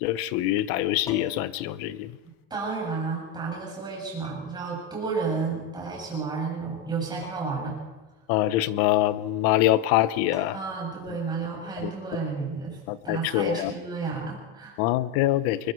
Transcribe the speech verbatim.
这属于打游戏也算其中之一吗？当然啦，打那个 Switch 嘛，你知道多人大家一起玩的那种，有啥挺好玩的。啊，就什么马里奥 Party 啊，啊，对，马里奥派对，啊，赛车呀，赛车呀，啊，OK OK，这